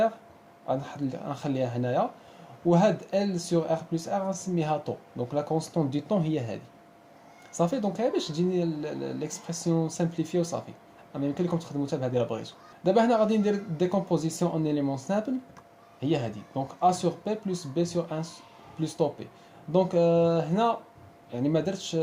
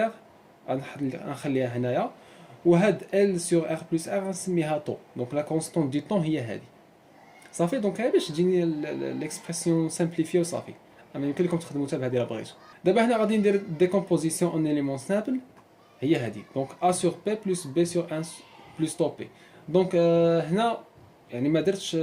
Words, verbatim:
غنخليها هنايا، وهاد ال سور ار بلس ار غنسميها طو. دونك لا كونستونت دو طون هي هادي صافي. دونك غير باش تجيني ليكسبرسيون سامبليفي وصافي. اما يمكن لكم تخدموا حتى بهادي الا بغيتو. دابا هنا غادي ندير ديكومبوزيسيون اون اليمون سامبل هي هادي. دونك ا سور بي بلس بي سور ان بلس طو بي. دونك هنا يعني ما درتش